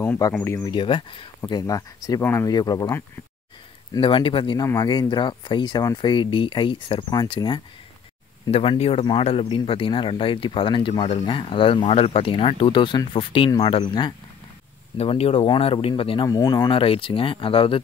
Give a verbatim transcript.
பார்க்க முடியும் வீடியோவை. ஓகேங்களா, சரி இப்போ நான் வீடியோக்குள்ளே போகலாம். இந்த வண்டி பார்த்திங்கன்னா Mahindra five seven five DI சர்பான்ச்சுங்க. இந்த வண்டியோட மாடல் அப்படின்னு பார்த்தீங்கன்னா ரெண்டாயிரத்தி பதினஞ்சு மாடலுங்க. அதாவது மாடல் பார்த்தீங்கன்னா டூ தௌசண்ட் ஃபிஃப்டீன் மாடலுங்க. இந்த வண்டியோட ஓனர் அப்படின்னு பார்த்தீங்கன்னா மூணு ஓனர் ஆயிடுச்சுங்க. அதாவது